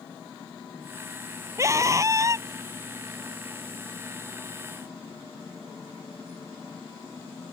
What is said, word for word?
(no speech)